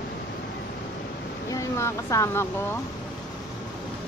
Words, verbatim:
Yan yung mga kasama ko.